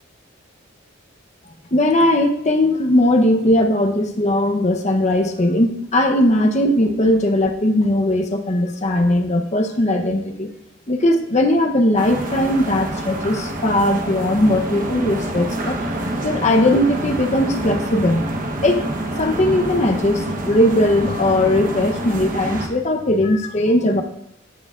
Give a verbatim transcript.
When I think more deeply about this long sunrise feeling, I imagine people developing new ways of understanding a personal identity. Because when you have a lifetime that stretches far beyond what people used to expect, your identity becomes flexible. Like something you can adjust, rebuild, or refresh many times without feeling strange about.